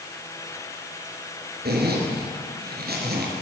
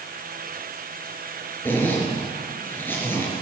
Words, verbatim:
(no speech)